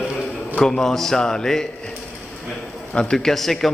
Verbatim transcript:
Comment ça allait? En tout cas, c'est comme